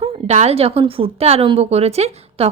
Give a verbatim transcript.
ডাল যখন ফুটতে আরম্ভ করেছে তখন